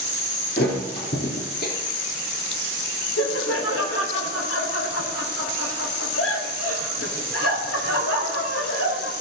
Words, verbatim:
(no speech)